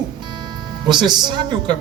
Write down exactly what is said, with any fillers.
Você sabe o caminho.